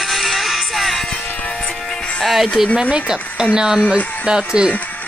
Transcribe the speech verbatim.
I did my makeup, and now I'm about to